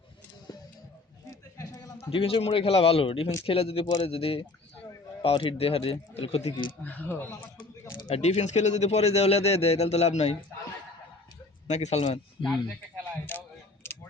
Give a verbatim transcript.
ডিফেন্সের মোড়ে খেলা ভালো, ডিফেন্স খেলে যদি পরে যদি পাওয়ার হিট দেয় হারে তাহলে ক্ষতি কি? আর ডিফেন্স খেলে যদি পরে দেওয়া দেয় দেয় তাহলে তো লাভ নাই নাকি সালমান?